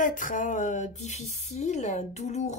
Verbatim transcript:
Être hein, difficile, douloureux.